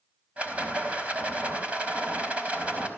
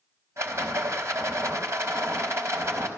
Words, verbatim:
(no speech)